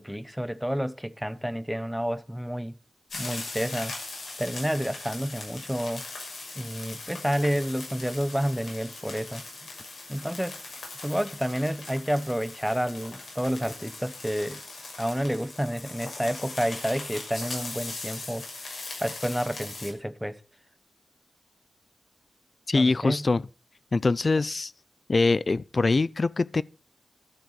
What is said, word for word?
Pic, sobre todo los que cantan y tienen una voz muy, muy tesa, termina desgastándose mucho y pues sale, los conciertos bajan de nivel por eso. Entonces, supongo que también es, hay que aprovechar a todos los artistas que a uno le gustan en, en esta época y sabe que están en un buen tiempo para después no arrepentirse, pues. Sí, Entonces, justo. Entonces, eh, eh, por ahí creo que te